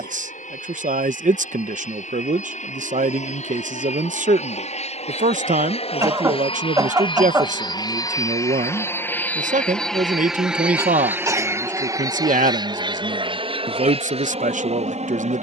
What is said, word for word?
exercised its conditional privilege of deciding in cases of uncertainty. The first time was at the election of Mister Jefferson in eighteen oh one. The second was in eighteen twenty-five, when Mister Quincy Adams was named. The votes of the special electors in the